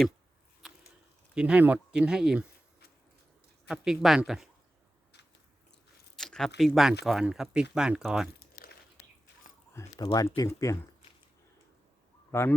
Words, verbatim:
กินให้หมดกินให้อิ่มครับปิกบ้านก่อนครับปิกบ้านก่อนครับปิกบ้านก่อนตะวันเปรี้ยงๆร้อน